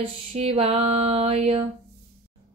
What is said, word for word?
शिवाय।